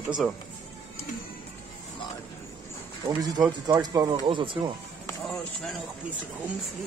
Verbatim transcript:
Das so. Und wie sieht heute die Tagesplanung aus? Erzähl mal. Oh, ich werde noch ein bisschen rumfliegen.